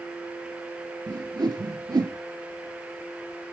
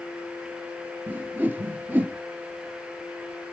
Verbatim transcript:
(no speech)